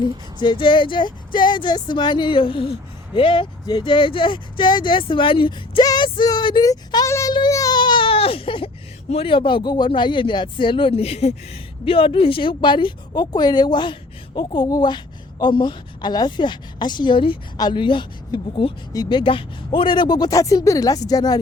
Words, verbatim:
jẹ́jẹ́ jẹ́jẹ́ sumani yo eh jẹ́jẹ́ jẹ́jẹ́ sumani Jésù ni hallelujah. Mo rí ọba ògo wọnú ayé mi àti ẹ lónìí bí ọdún yìí ṣe ń parí ó kó èrè wá ó kó owó wá ọmọ àlàáfíà àṣeyọrí àlùyọ ìbùkún ìgbéga oore gbogbo tá ti ń bèrè láti January